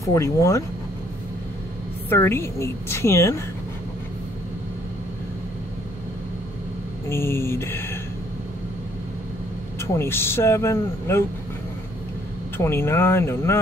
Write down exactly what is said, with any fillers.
forty-one, thirty, need ten, need twenty-seven, nope, twenty-nine, no, nine.